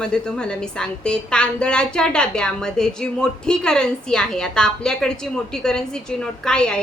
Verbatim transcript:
मध्ये तुम्हाला मी सांगते, तांदळाच्या डब्यामध्ये जी मोठी करन्सी आहे, आता आपल्याकडची मोठी करन्सीची नोट काय आहे